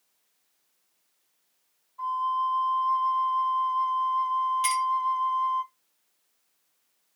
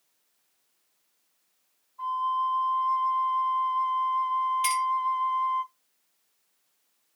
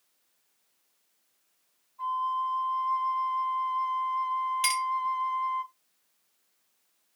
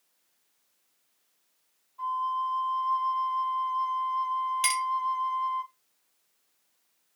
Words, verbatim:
(no speech)